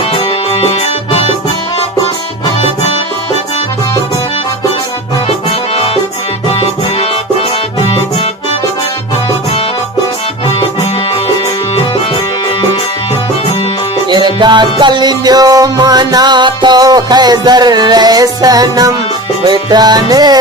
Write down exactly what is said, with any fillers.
इरगा कलियो मना तो खैजर रे सनम बेटा ने